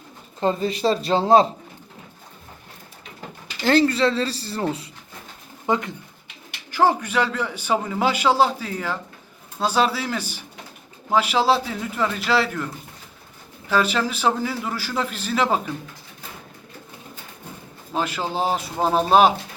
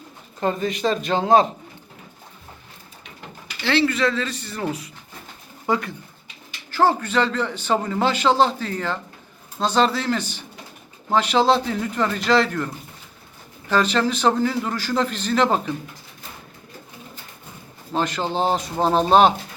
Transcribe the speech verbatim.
Kardeşler, canlar. En güzelleri sizin olsun. Bakın. Çok güzel bir sabuni. Maşallah deyin ya. Nazar değmesin. Maşallah deyin lütfen, rica ediyorum. Perçemli sabuninin duruşuna, fiziğine bakın. Maşallah, subhanallah.